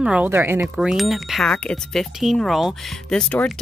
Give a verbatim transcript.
roll. They're in a green pack. It's fifteen roll. This door